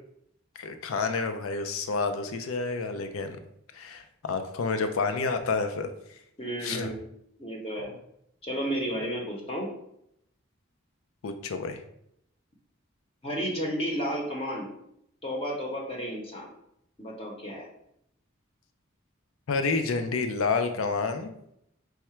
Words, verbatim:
खाने में भाई स्वाद उसी से आएगा, लेकिन आंखों में जो पानी आता है फिर। हम्म, ये तो है। चलो मेरी बारी, में पूछता हूँ। पूछो भाई। हरी झंडी लाल कमान, तौबा तौबा करे इंसान। बताओ क्या है। हरी झंडी लाल कमान,